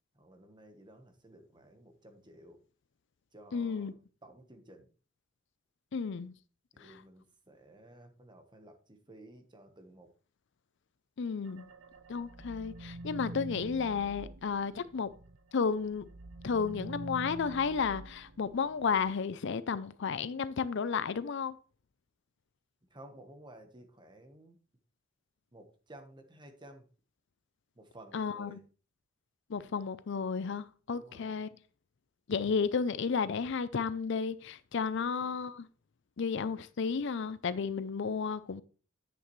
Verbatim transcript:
hoặc là năm nay gì đó là sẽ được khoảng một trăm triệu cho ừ. tổng chương trình. Ừ. Thì mình sẽ bắt đầu phải lập chi phí cho từng mục. Ừ. Ok. Nhưng mà tôi nghĩ là uh, chắc một thường thường những năm ngoái tôi thấy là một món quà thì sẽ tầm khoảng năm trăm đổ lại đúng không? Không, một món quà chỉ khoảng một trăm đến hai trăm một phần một Ờ, người. một phần một người hả? Đúng Ok. rồi. Vậy thì tôi nghĩ là để hai trăm đi cho nó dư dả một xí ha. Tại vì mình mua cũng